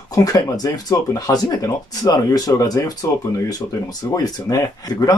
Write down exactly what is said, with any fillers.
今回、まあ、全仏オープンの初めてのツアーの優勝が全仏オープンの優勝というのもすごいですよね。で、グラ